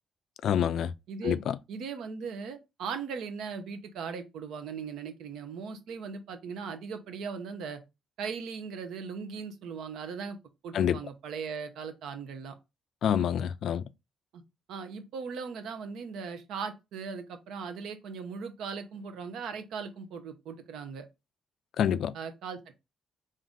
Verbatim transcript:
ஆமாங்க. இதே கண்டிப்பா. இதே வந்து ஆண்கள் என்ன வீட்டுக்கு ஆடை போடுவாங்கன்னு நீங்க நினைக்கிறீங்க? மோஸ்ட்லி வந்து பார்த்தீங்கன்னா, அதிகப்படியா வந்து அந்த கைலிங்கிறது லுங்கின்னு சொல்லுவாங்க. அத தான் இப்ப கண்டிப்பா. போட்டுக்குவாங்க பழைய காலத்து ஆண்கள்லாம். ஆமாங்க. ஆமா. அ ஆ இப்போ உள்ளவங்க தான் வந்து இந்த ஷார்ட்ஸு அதுக்கப்புறம் அதிலேயே கொஞ்சம் முழு காலுக்கும் போடுறாங்க, அரை காலுக்கும் போட்டு போட்டுக்கிறாங்க. கண்டிப்பா. அ கால் சட்டை.